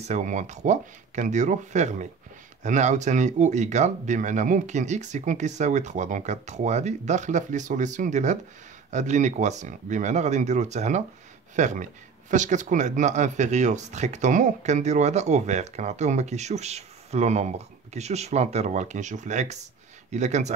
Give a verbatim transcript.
يساوي موان ثلاثة كنديروه فيرمي. هنا عاوتاني او ايكال بمعنى ممكن اكس يكون كيساوي ثلاثة، دونك هاد ثلاثة هادي داخله في لي سوليسيون ديال هاد هاد لينيكواسيون، بمعنى غادي نديروه حتى هنا فيرمي. فاش كتكون عندنا انفيريور ستريكتومون كنديروا هذا اوفير، كنعطيوه ما كيشوفش في لو نومبر، ما كيشوفش في لانترفال، كيشوف العكس. الا كانت